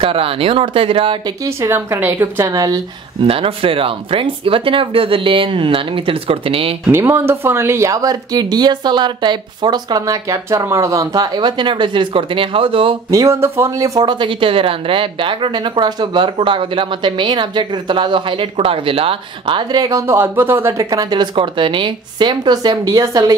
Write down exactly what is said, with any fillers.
ನಮಸ್ಕಾರ, ನೀವು ನೋಡ್ತಾ ಇದ್ದೀರಾ techie Shriram Kannada YouTube channel. ನಾನು ಶ್ರೀರಾಮ್. ಫ್ರೆಂಡ್ಸ್, ಇವತ್ತಿನ ವಿಡಿಯೋದಲ್ಲಿ ನಾನು ನಿಮಗೆ ತಿಳಿಸ್ಕೊಡ್ತೀನಿ ನಿಮ್ಮ ಒಂದು ಫೋನ್ ಅಲ್ಲಿ ಯಾವ ರೀತಿ D S L R type photos ಗಳನ್ನ ಕ್ಯಾಪ್ಚರ್ ಮಾಡೋದು ಅಂತ ಇವತ್ತಿನ ವಿಡಿಯೋ ತಿಳಿಸ್ಕೊಡ್ತೀನಿ. ಹೌದು, ನೀವೊಂದು ಫೋನ್ ಅಲ್ಲಿ ಫೋಟೋ ತೆಗಿತಾ ಇದ್ದೀರಾ ಅಂದ್ರೆ ಬ್ಯಾಕ್ ಗ್ರೌಂಡ್ ಏನೋ ಕೂಡ ಅಷ್ಟು ಬ್ಲರ್ ಕೂಡ ಆಗೋದಿಲ್ಲ, ಮತ್ತೆ ಮೇನ್ ಆಬ್ಜೆಕ್ಟ್ ಇರುತ್ತಲ್ಲ ಅದು ಹೈಲೈಟ್ ಕೂಡ ಆಗೋದಿಲ್ಲ. ಆದ್ರೆ ಈಗ ಒಂದು ಅದ್ಭುತವಾದ ಟ್ರಿಕ್ ಅನ್ನ ತಿಳಿಸ್ಕೊಡ್ತಾ ಇದೀನಿ. Same to same D S L